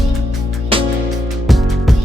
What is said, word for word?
(no speech)